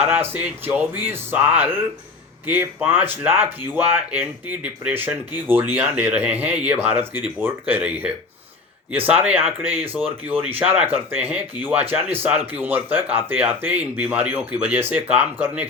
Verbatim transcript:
अठारह से चौबीस साल के पाँच लाख युवा एंटी डिप्रेशन की गोलियां ले रहे हैं, ये भारत की रिपोर्ट कह रही है। ये सारे आंकड़े इस ओर की ओर इशारा करते हैं कि युवा चालीस साल की उम्र तक आते आते इन बीमारियों की वजह से काम करने